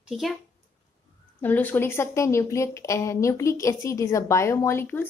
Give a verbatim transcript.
ठीक है, हम लोग इसको लिख सकते हैं nucleic nucleic acid is a biomolecules